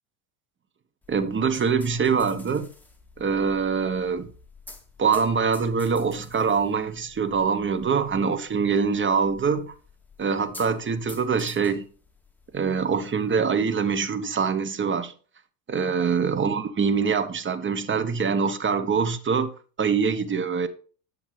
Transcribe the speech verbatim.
E, bunda şöyle bir şey vardı. E, Bu adam bayağıdır böyle Oscar almak istiyordu, alamıyordu. Hani o film gelince aldı. E, hatta Twitter'da da şey, e, o filmde ayıyla meşhur bir sahnesi var. E, Onun mimini yapmışlar. Demişlerdi ki yani Oscar goes to ayıya gidiyor böyle.